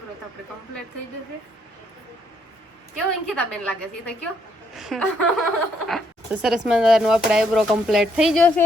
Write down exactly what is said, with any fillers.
તો આપણે કમ્પ્લીટ થઈ જશે. કેવું અંકિતા બેન લાગે છે એ તો કયો? તો સરસ મજાનું આપણે આઈબ્રો કમ્પ્લીટ થઈ જશે.